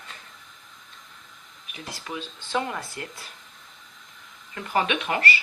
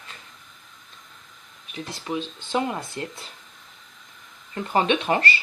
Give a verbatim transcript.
Je les dispose sur mon assiette. Je me prends deux tranches.